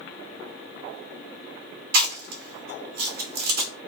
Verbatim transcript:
(no speech)